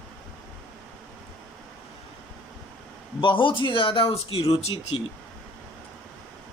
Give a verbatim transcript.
बहुत ही ज़्यादा उसकी रुचि थी